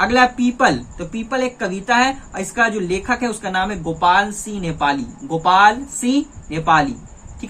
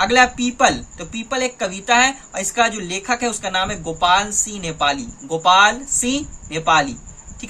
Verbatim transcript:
अगला पीपल, तो पीपल एक कविता है और इसका जो लेखक है उसका नाम है गोपाल सिंह नेपाली, गोपाल सिंह नेपाली। ठीक है।